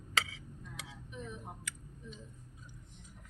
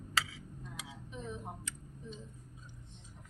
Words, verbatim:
เออเออ